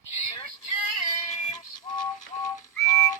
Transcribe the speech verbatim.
Here's James.